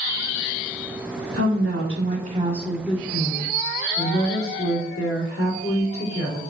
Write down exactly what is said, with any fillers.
Come now to my castle with me, and let us live there happily together.